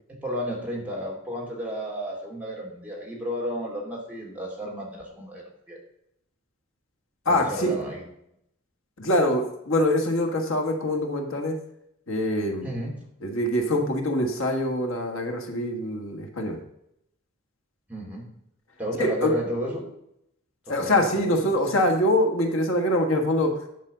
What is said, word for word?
Es por los años treinta, un poco antes de la Segunda Guerra Mundial. Aquí probaron los nazis las armas de la Segunda Guerra Mundial. Se Ah, desarrollaron sí, aquí. claro. Bueno, eso yo he alcanzado a ver como en documentales, eh, Ujú, de que fue un poquito un ensayo la, la guerra civil española. ujú. ¿Te Sí, gusta la guerra y o, todo eso? o sea, Entonces, sí, nosotros, o sea, yo me interesa la guerra porque en el fondo